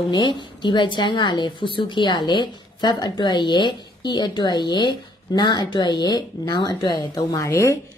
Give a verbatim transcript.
ne diba changa le fusukiya le verb atwa ye e atwa ye na atwa ye noun atwa ye သုံး ပါတယ်